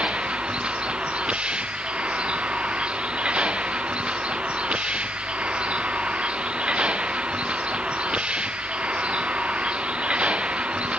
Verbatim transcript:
(no speech)